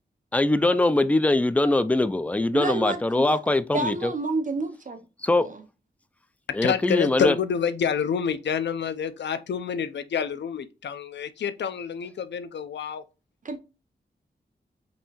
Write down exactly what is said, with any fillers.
And you don't know Medida, and you don't know Binago, and you don't know Mataro, family. So, Kaki Mother go to Vajal room, it Janama, there are two minutes Vajal room, it tongue, a cheer tongue, Langika Benka, wow.